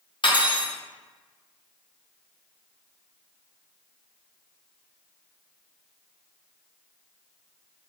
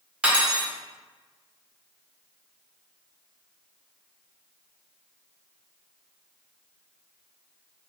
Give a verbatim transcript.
(no speech)